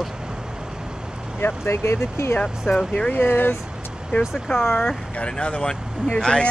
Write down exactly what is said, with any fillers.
Yep, they gave the key up, so here he is. Here's the car. Got another one. And here's nice. Your man.